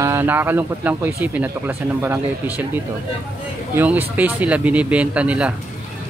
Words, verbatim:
Uh, nakakalungkot lang po isipin, natuklasan ng barangay official dito, yung space nila binibenta nila.